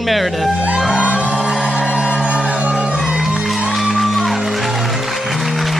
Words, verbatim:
Meredith.